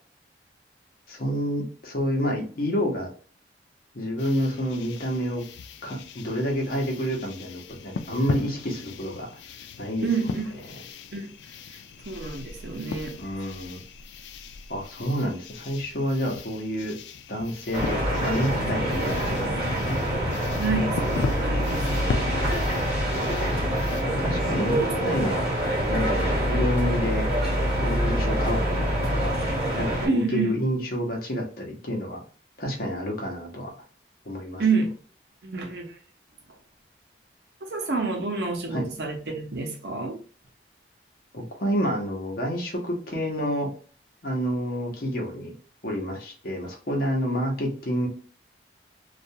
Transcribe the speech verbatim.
そんそういう、まあ、色が自分のその見た目をかどれだけ変えてくれるかみたいなことってあんまり意識することがないですもんね。うんうん、そうなんですよね。うん。あ、そうなんですね。最初はじゃあそういう男性の男体みたいな。はい、そうなんです。確かに男体のなんか病院で印象変わったり、なんか受ける印象が違ったりっていうのは確かにあるかなとは思いますね。うん。うんうん。マサさんはどんなお仕事はい。されてるんですか？僕は今、あの、外食系の、あの、企業におりまして、まあ、そこであの、マーケティング